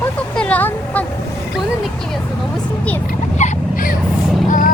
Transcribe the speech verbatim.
호석대를 한, 한 보는 느낌이었어. 너무 신기했어. 아...